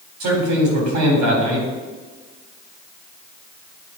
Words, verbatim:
Certain things were planned that night.